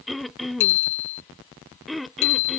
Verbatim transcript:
(no speech)